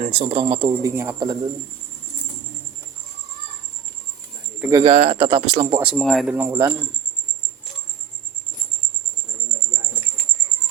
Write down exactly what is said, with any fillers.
Sobrang matubig nga pala doon. Kagaga tatapos lang po kasi mga idol ng ulan.